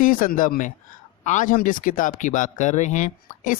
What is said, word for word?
इसी संदर्भ में आज हम जिस किताब की बात कर रहे हैं इस